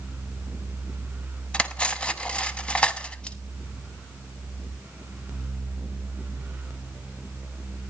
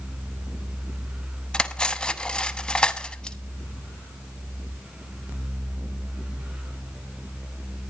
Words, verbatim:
(no speech)